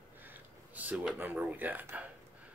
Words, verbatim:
see what number we got.